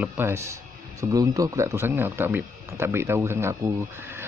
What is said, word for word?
lepas. Sebelum tu aku tak tahu sangat, aku tak ambil tak ambil tahu sangat aku